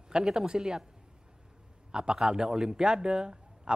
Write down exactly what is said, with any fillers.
Kan kita mesti lihat apakah ada olimpiade,